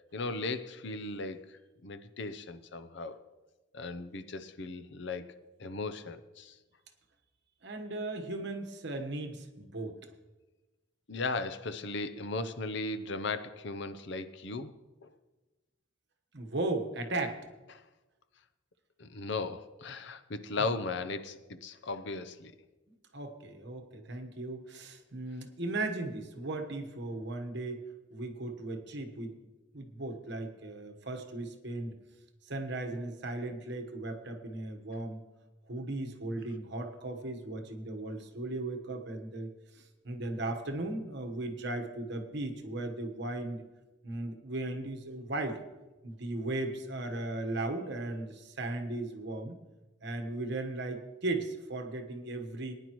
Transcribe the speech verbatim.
you know, lakes feel like meditation somehow, and beaches feel like emotions. And uh, humans uh, needs both. Yeah, especially emotionally dramatic humans like you. Whoa, attacked. No, with love, man, it's it's obviously. Okay, okay, thank you. Mm, imagine this. What if uh, one day we go to a trip with with both? Like uh, first we spend sunrise in a silent lake, wrapped up in a warm hoodies, holding hot coffees, watching the world slowly wake up, and the, then the afternoon uh, we drive to the beach where the wind mm, wind is wild, the waves are uh, loud, and the sand is warm, and we run like kids, forgetting every